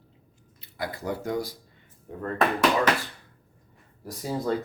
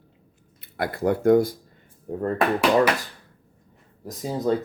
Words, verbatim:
I collect those. They're very cool cards. This seems like